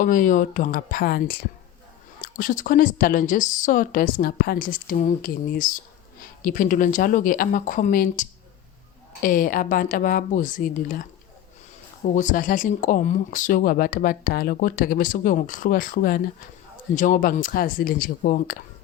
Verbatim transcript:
oyodwa ngaphandle. Kusho ukuthi khona isidalwa nje sisodwa esingaphandle esidinga ukungeniswa. Ngiphendula njalo-ke ama-comment eh abantu ababuzile la ukuthi kahlahla inkomo kusuke kwabantu abadala, kodwa-ke bese kuye ngokuhlukahlukana njengoba ngichazile nje konke.